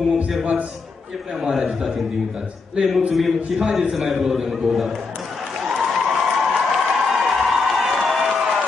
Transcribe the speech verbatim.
Cum observați, e prea mare agitație în dimineață. Le mulțumim și haideți să mai aplaudăm încă o dată.